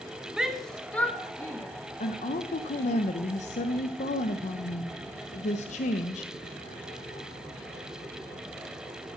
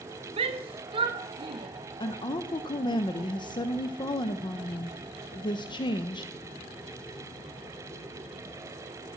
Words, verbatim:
An awful calamity has suddenly fallen upon me. This change